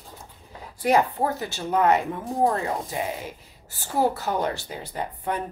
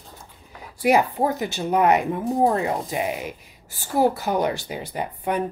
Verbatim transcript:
So yeah, fourth of July, Memorial Day, school colors, there's that fun